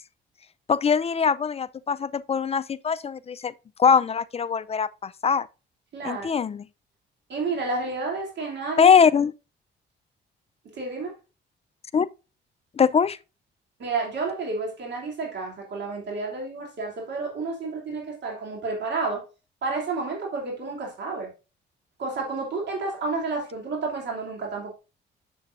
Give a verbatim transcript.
Porque yo diría, bueno, ya tú pasaste por una situación y tú dices, wow, no la quiero volver a pasar. Claro. ¿Entiendes? Y mira, la realidad es que nada. Pero. Sí, dime. ¿Sí? ¿Te escucho? Mira, yo lo que digo es que nadie se casa con la mentalidad de divorciarse, pero uno siempre tiene que estar como preparado para ese momento porque tú nunca sabes. O sea, cuando tú entras a una relación, tú no estás pensando nunca tampoco